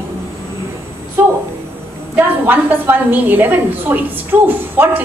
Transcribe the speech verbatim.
So does one plus one mean eleven? So it's true. What